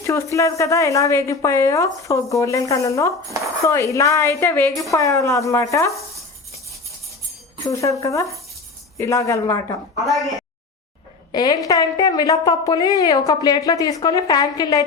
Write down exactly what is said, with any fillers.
చూస్తున్నారు కదా ఎలా వేగిపోయాయో. సో గోల్డెన్ కలర్లో. సో ఇలా అయితే వేగిపోయాలన్నమాట. చూసారు కదా ఇలాగనమాట. ఏంటంటే మినపప్పుని ఒక ప్లేట్లో తీసుకొని ఫ్యాన్ కింద